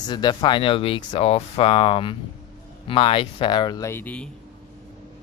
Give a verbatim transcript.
This is the final weeks of um, My Fair Lady.